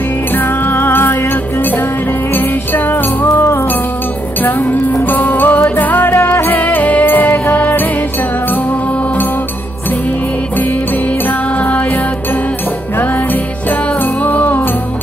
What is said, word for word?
विनायक गणेश हो लंबोदर है गणेश हो सिद्धि विनायक गणेश हो